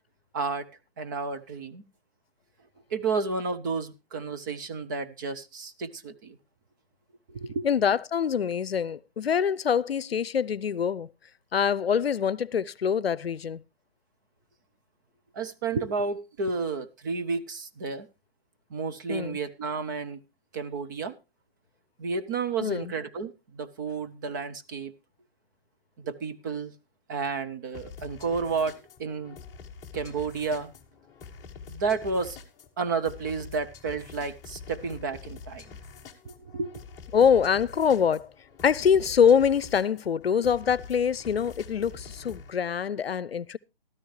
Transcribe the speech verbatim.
art, and our dream. It was one of those conversations that just sticks with you. And that sounds amazing. Where in Southeast Asia did you go? I've always wanted to explore that region. I spent about uh, three weeks there, mostly in Hmm. Vietnam and Cambodia. Vietnam was Hmm. incredible. The food, the landscape, the people, and uh, Angkor Wat in Cambodia. That was another place that felt like stepping back in time. Oh, Angkor Wat. I've seen so many stunning photos of that place. You know, it looks so grand and intricate.